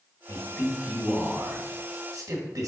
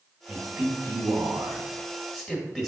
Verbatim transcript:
I think you are. Step by